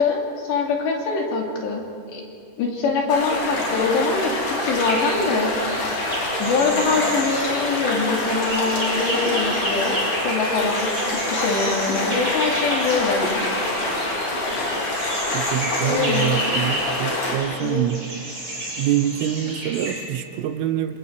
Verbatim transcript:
Sonra kaç sene taktı? üç sene falan taktı. O zaman da küçüktü zaten de. Bu aralar konusunu bilmiyorum. O zamanlar böyle yapıyor. Kola falan bir şey yapıyor. Geçen şey böyle. Benim mesela iş problemine